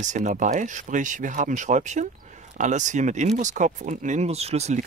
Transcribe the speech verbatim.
bisschen dabei, sprich wir haben Schräubchen, alles hier mit Inbuskopf und ein Inbusschlüssel liegt